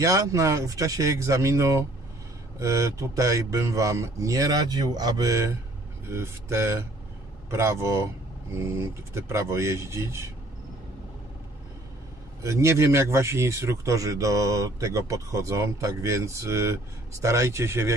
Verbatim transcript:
Ja na, w czasie egzaminu y, tutaj bym Wam nie radził, aby w te prawo, y, w te prawo jeździć. Nie wiem, jak Wasi instruktorzy do tego podchodzą, tak więc y, starajcie się w